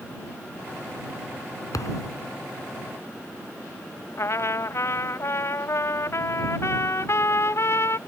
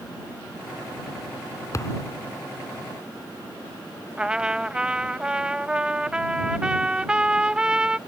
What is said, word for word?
(no speech)